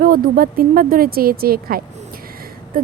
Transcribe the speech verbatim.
ও দুবার তিনবার ধরে চেয়ে চেয়ে খায়। তো